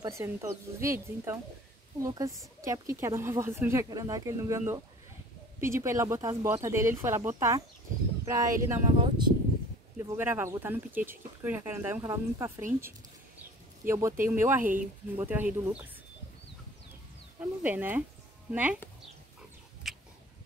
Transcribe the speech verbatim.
aparecendo em todos os vídeos, então o Lucas quer porque quer dar uma volta no Jacarandá, que ele nunca andou. Pedi pra ele lá botar as botas dele, ele foi lá botar pra ele dar uma voltinha. Eu vou gravar, vou botar no piquete aqui, porque o Jacarandá é um cavalo muito pra frente. E eu botei o meu arreio, não botei o arreio do Lucas. Vamos ver, né? Né?